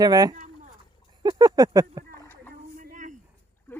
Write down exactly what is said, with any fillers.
ใช่ไหม